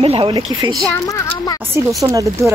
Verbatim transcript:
ملها ولا كيفاش؟ عصيل وصلنا للدور